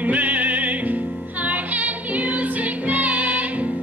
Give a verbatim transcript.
make